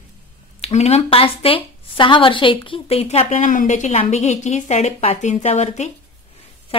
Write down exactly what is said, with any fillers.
Minimum पाच ते सहा वर्ष इतकी. तर इथे आपल्याला मुंड्याची लांबी घ्यायची ही साडेपाच इंचावरती.